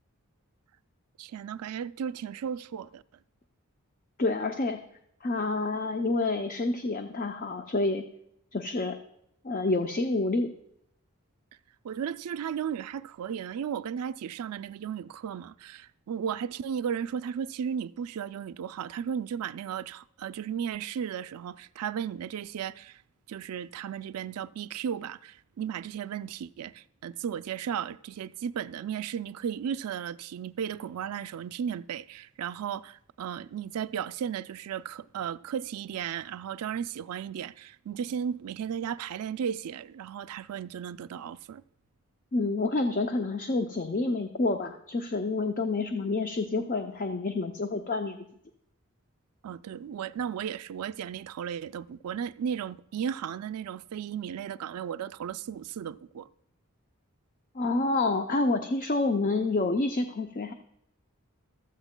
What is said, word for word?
天呐，感觉就挺受挫的。对，而且他因为身体也不太好，所以就是呃有心无力。我觉得其实他英语还可以呢，因为我跟他一起上的那个英语课嘛，我我还听一个人说，他说其实你不需要英语多好，他说你就把那个呃就是面试的时候他问你的这些，就是他们这边叫 B Q 吧，你把这些问题，呃自我介绍这些基本的面试你可以预测到的题，你背得滚瓜烂熟，你天天背，然后呃你再表现的就是客呃客气一点，然后招人喜欢一点，你就先每天在家排练这些，然后他说你就能得到 offer。嗯，我感觉可能是简历没过吧，就是因为都没什么面试机会，他也没什么机会锻炼自己。哦，对，我那我也是，我简历投了也都不过，那那种银行的那种非移民类的岗位，我都投了四五次都不过。哦，哎，我听说我们有一些同学